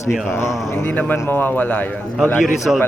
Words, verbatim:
Hindi naman mawawala yun. How do you resolve